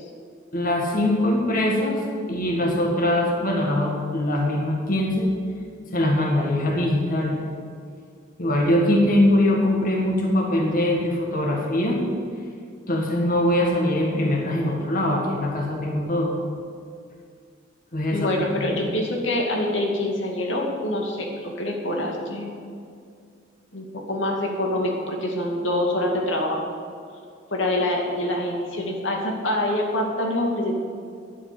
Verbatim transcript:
las cinco empresas y las otras, bueno, las, las mismas quince, se las mandaría a digital. Igual yo aquí tengo, yo compré mucho papel de, de fotografía, entonces no voy a salir a imprimirlas en otro lado, aquí en la casa tengo todo. Entonces, esa Bueno, pero yo pienso que al del quinceañero, no sé, creo que le cobraste un poco más económico porque son dos horas de trabajo fuera de, la, de las ediciones. ¿A, esa, a ella cuántas le ofrecen?